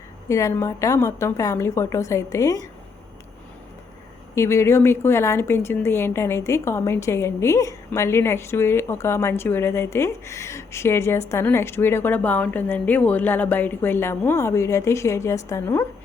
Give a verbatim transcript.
ఇదన్నమాట మొత్తం family photos అయితే. ఈ వీడియో మీకు ఎలా అనిపించింది ఏంటి అనేది కామెంట్ చేయండి. మళ్ళీ నెక్స్ట్ వీడియో ఒక మంచి వీడియో అయితే షేర్ చేస్తాను. నెక్స్ట్ వీడియో కూడా బాగుంటుందండి. ఊర్లో అలా బయటకు వెళ్ళాము, ఆ వీడియో అయితే షేర్ చేస్తాను.